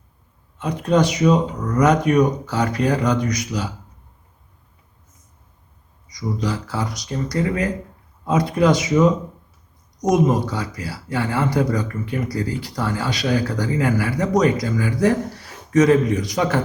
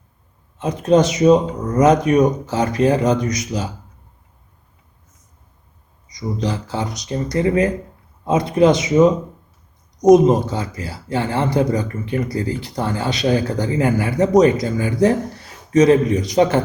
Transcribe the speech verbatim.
Artikülasyon radyo karpia radiusla şurada karpus kemikleri ve artikülasyon ulno karpia yani antebrachium kemikleri iki tane aşağıya kadar inenlerde bu eklemlerde görebiliyoruz. Fakat